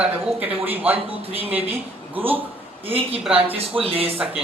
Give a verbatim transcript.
वो category one two three में भी ग्रुप ए की ब्रांचेस को ले सके।